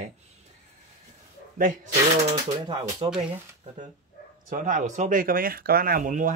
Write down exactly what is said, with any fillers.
Đây số số điện thoại của shop đây nhé. Số điện thoại của shop đây các bác nhé. Các bác nào muốn mua